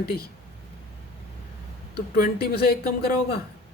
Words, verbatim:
twenty, तो twenty में से एक कम करा होगा